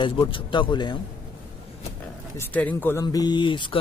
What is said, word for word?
dashboard छुट्टा खोले हम, स्टीयरिंग कॉलम भी इसका